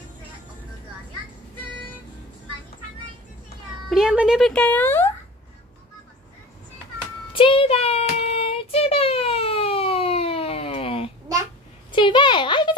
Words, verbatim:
우리 한번 해볼까요? 출발! 출발! 네. 출발! 아이고.